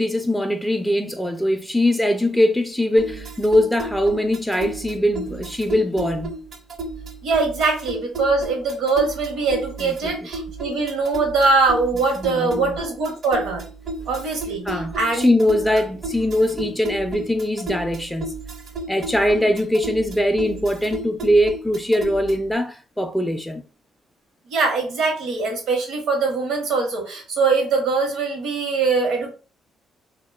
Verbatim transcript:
This monetary gains also. If she is educated, she will knows the how many child she will she will born. Yeah, exactly. Because if the girls will be educated, she will know the what uh, what is good for her, obviously. Ah, she And knows that she knows each and everything, each directions. A child education is very important to play a crucial role in the population. yeah, exactly, and especially for the women's also. So if the girls will be uh, edu-